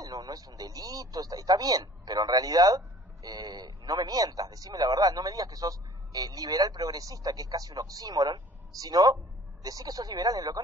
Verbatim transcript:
no, no es un delito, está, está bien, pero en realidad eh, no me mientas, decime la verdad, no me digas que sos eh, liberal progresista, que es casi un oxímoron, sino decir que sos liberal en lo económico.